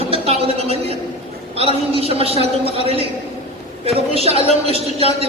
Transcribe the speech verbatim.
Pagkatao na naman yan. Parang hindi siya masyadong makarelate. Pero kung siya alam mo estudyante